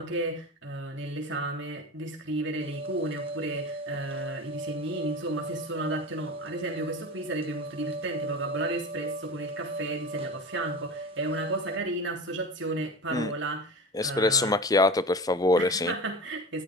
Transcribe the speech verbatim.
Anche eh, nell'esame descrivere le icone oppure eh, i disegnini, insomma, se sono adatti o no. Ad esempio questo qui sarebbe molto divertente, vocabolario espresso con il caffè disegnato a fianco, è una cosa carina, associazione, Mm. parola. Espresso eh, macchiato, per favore, sì.